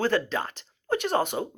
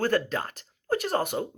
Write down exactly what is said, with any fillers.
with a dot, which is also